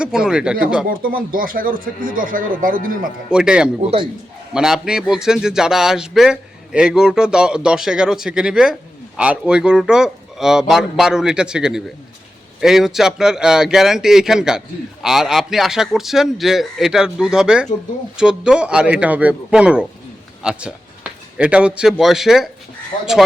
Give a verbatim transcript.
তো পনেরো লিটার, কিন্তু বর্তমান দশ এগারো থেকে দশ এগারো বারো দিনের মাথায় ওইটাই আমি বলছি। মানে আপনি বলছেন যে যারা আসবে এই গরুটা দশ এগারো ছেঁকে নিবে আর ওই গরুটা বারো লিটার ছেঁকে নিবে, এই হচ্ছে আপনার গ্যারান্টি এইখানকার। আর আপনি আশা করছেন যে এটার দুধ হবে চোদ্দ আর এটা হবে পনেরো। আচ্ছা, এটা হচ্ছে বয়সে ছয়